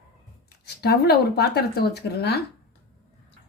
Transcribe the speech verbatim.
ஸ்டவ்வில் ஒரு பாத்திரத்தை வச்சுக்கிறலாம்.